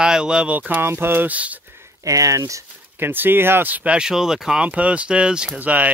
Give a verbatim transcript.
high level compost, and you can see how special the compost is because I